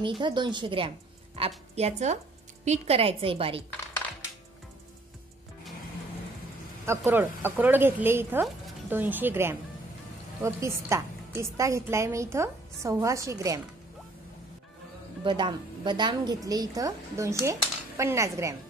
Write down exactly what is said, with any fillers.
मी इथं दोनशे ग्रॅम याचं पीठ करायचंय बारीक. अक्रोड अक्रोड घेतले इथं दोनशे ग्रॅम व पिस्ता पिस्ता घेतलाय मी इथं सव्वाशे ग्रॅम. बदाम बदाम घेतले इथं दोनशे पन्नास ग्रॅम.